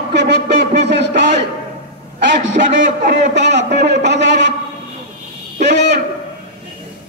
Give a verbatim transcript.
ঐক্যবদ্ধ প্রচেষ্টায় এক সাগর তরতাজা